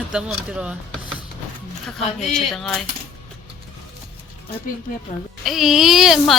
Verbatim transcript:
ตะมุนที่รอถ้าข้าวเห็ดจะยังไงไอ้ปิ้งเพียบเลยเอ้ยมา